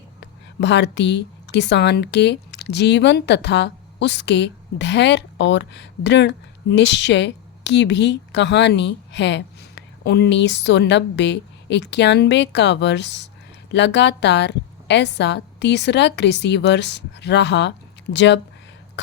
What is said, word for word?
भारतीय किसान के जीवन तथा उसके धैर्य और दृढ़ निश्चय की भी कहानी है। उन्नीस सौ नब्बे इक्यानवे का वर्ष लगातार ऐसा तीसरा कृषि वर्ष रहा जब